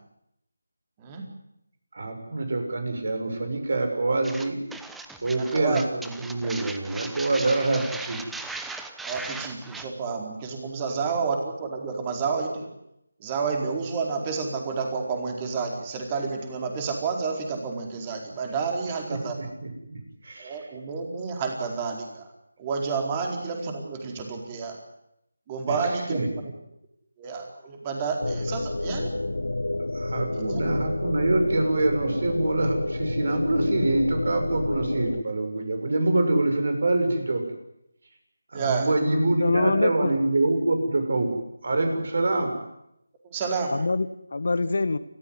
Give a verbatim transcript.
Hakuna cha kukanisha, yanofanyika yako wazi. Mkizungumza Zawa, watu wanajua kama Zawa Zawa imeuzwa na pesa zinakwenda kwa kwa mwekezaji. Serikali imetumia mapesa kwanza afika kwa mwekezaji. Bandari halikadhalika. Umeme halikadhalika. Uwanja wa Amani kila mtu anajua kilichotokea. Gombani kila mtu anajua. Bandari eh, sasa yani hakuna hakuna yote yanayosema wala sisi na hakuna siri itoka hapo, hakuna siri tukalokuja kwa jambo tu kulifanya pale titoke. Yeah. Wajibu na wale walije huko kutoka huko. Alaykum salaam. Salaam. Habari zenu?